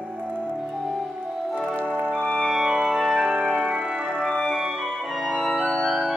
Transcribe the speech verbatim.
(no speech)